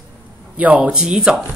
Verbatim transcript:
有几种，